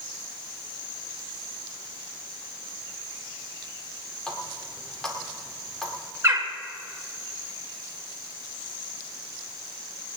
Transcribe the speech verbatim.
(no speech)